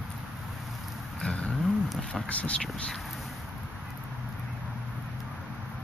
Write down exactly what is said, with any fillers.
Oh, the Fox sisters.